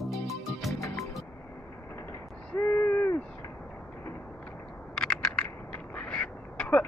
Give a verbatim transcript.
Sheesh.